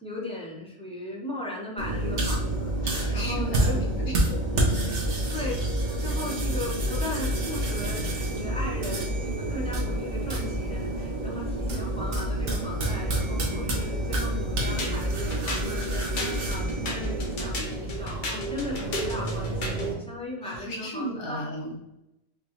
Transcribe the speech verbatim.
有点属于贸然地买了这个房子，然后是的，是的，是的。对，最后这个不断促使了你的爱人这个更加努力地赚钱，然后提前还完了这个房贷，然后同时最后你们家孩子就是在一个在这个影响比较，真的是最大关系，相当于买了这个房子。是的。